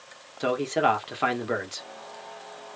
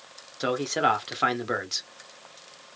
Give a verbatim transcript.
So he set off to find the birds.